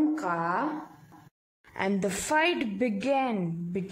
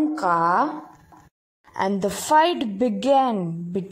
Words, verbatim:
Lanka, and the fight began between